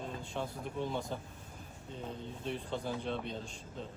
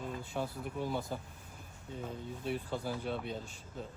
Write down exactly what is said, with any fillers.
Şanssızlık olmasa yüzde yüz kazanacağı bir yarış